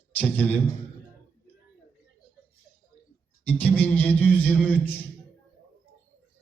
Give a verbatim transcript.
çekelim. iki bin yedi yüz yirmi üç